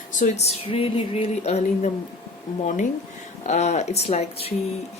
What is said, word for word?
So it's really really early in the morning. Uh, it's like three